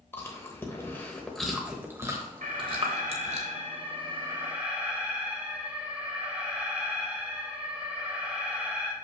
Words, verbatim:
(no speech)